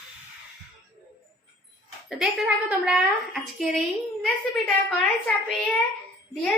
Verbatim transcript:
তো দেখতে থাকো তোমরা আজকের এই রেসিপিটা কড়াই চাপিয়ে দিয়ে